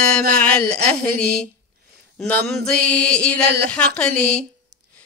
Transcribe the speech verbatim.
مع الأهل نمضي إلى الحقل